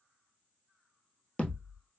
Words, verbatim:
(no speech)